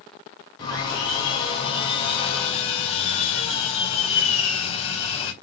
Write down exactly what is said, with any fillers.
(no speech)